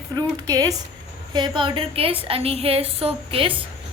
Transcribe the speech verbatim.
Fruit केस, हे powder केस आणि हे सोप केस.